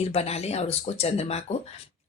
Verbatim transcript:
बना लें और उसको चंद्रमा को